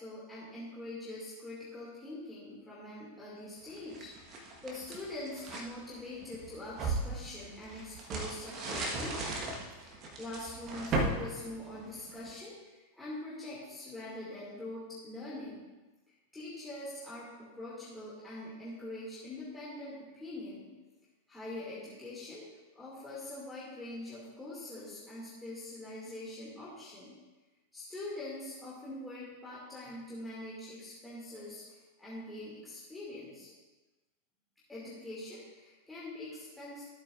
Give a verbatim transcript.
So, and encourages critical thinking from an early stage. The students are motivated to ask questions and explore subject deeply. Classrooms focus more on discussion and projects rather than rote learning. Teachers are approachable and encourage independent opinion. Higher education offers a wide range of courses and specialization options. Students often work part time to manage expenses and gain experience. Education can be expensive